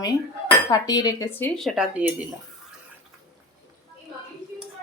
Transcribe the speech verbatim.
আমি ফাটিয়ে রেখেছি সেটা দিয়ে দিলাম।